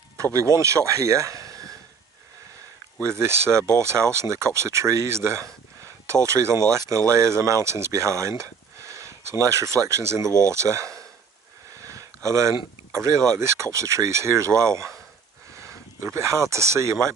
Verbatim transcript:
Probably one shot here with this uh, boathouse and the copse of trees, the tall trees on the left and the layers of mountains behind. Some nice reflections in the water. And then I really like this copse of trees here as well. They're a bit hard to see. You might